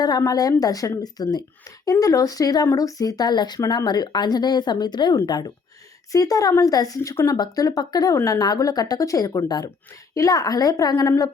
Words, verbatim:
రామాలయం దర్శనమిస్తుంది. ఇందులో శ్రీరాముడు, సీత, లక్ష్మణ మరియు ఆంజనేయ సమేతుడై ఉంటాడు. సీతారాములు దర్శించుకున్న భక్తులు పక్కనే ఉన్న నాగుల కట్టకు చేరుకుంటారు. ఇలా ఆలయ ప్రాంగణంలో